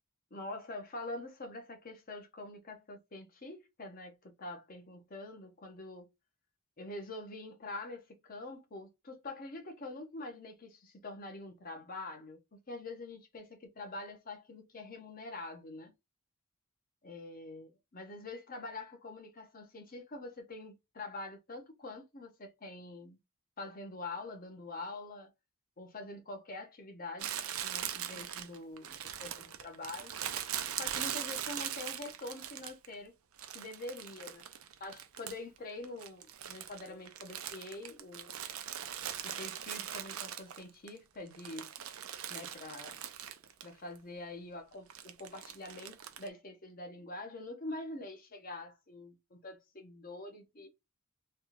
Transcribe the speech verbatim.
Nossa, falando sobre essa questão de comunicação científica, né, que tu tá perguntando, quando eu resolvi entrar nesse campo, tu, tu acredita que eu nunca imaginei que isso se tornaria um trabalho? Porque às vezes a gente pensa que trabalho é só aquilo que é remunerado, né? Mas às vezes trabalhar com comunicação científica, você tem trabalho tanto quanto você tem fazendo aula, dando aula, ou fazendo qualquer atividade, né, dentro do, do campo de trabalho. Só que muitas vezes você não tem o retorno financeiro que deveria, né? Acho que quando eu entrei no, no enquadramento, quando eu criei o, o perfil de comunicação científica de, né, para fazer aí o, o compartilhamento das ciências da linguagem, eu nunca imaginei chegar assim com tantos seguidores e,